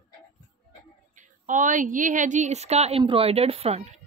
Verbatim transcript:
और ये है जी इसका एम्ब्रॉयडर्ड फ्रंट।